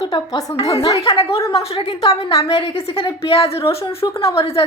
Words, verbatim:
পছন্দ না। এখানে গরুর মাংসটা কিন্তু আমি নামিয়ে রেখেছি, এখানে পেঁয়াজ রসুন শুকনো মরিচ